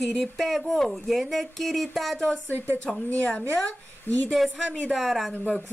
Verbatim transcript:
길이 빼고 얘네끼리 따졌을 때 정리하면 이 대 삼이다 라는 걸